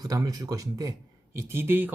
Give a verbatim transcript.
부담을 줄 것인데 이 디데이가